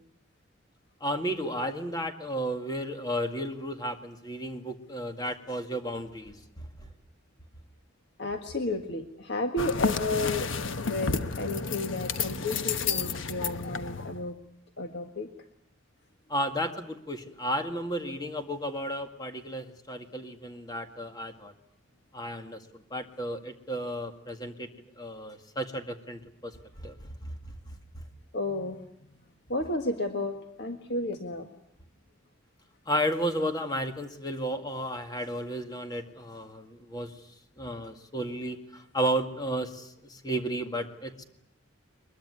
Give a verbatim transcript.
Uh, me too. I think that uh, where uh, real growth happens, reading book uh, that pause your boundaries. Absolutely. Have you ever read anything that completely changed your mind about a topic? Uh, that's a good question. I remember reading a book about a particular historical event that uh, I thought I understood, but uh, it uh, presented uh, such a different perspective. Oh, what was it about? I'm curious now. Uh, it was about the American Civil War. Uh, I had always learned it uh, was uh, solely about uh, s- slavery, but it's